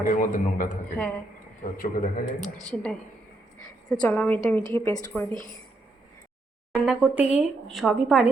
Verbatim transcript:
আগের মধ্যে নোংরা থাকে, হ্যাঁ চোখে দেখা যায় না, সেটাই। তো চলো আমি এটা মিঠিয়ে পেস্ট করে দিই। রান্না করতে গিয়ে সবই পারে,